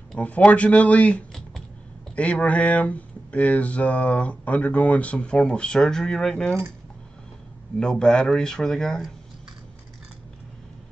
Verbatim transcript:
Unfortunately, Abraham is uh, undergoing some form of surgery right now. No batteries for the guy.